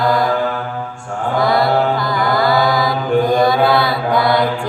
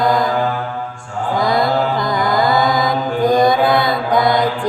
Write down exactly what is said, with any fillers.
Salam